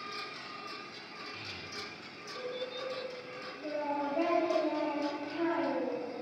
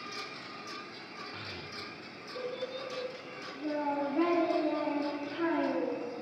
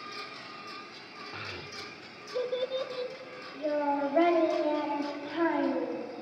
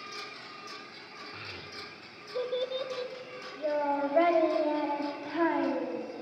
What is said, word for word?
You're ready and tired.